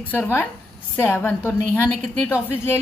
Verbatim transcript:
Six और one seven. तो नेहा ने कितनी टॉफीज ले